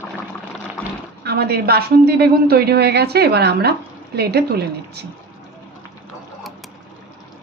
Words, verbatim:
আমাদের বাসন্তী বেগুন তৈরি হয়ে গেছে, এবার আমরা প্লেটে তুলে নিচ্ছি।